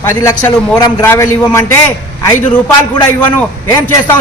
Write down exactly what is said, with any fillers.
పది లక్షలు మోరం గ్రావెల్ ఇవ్వమంటే ఐదు రూపాయలు కూడా ఇవ్వను, ఏం చేస్తావు?